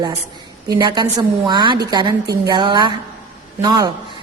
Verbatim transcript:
Pindahkan semua di kanan tinggallah nol.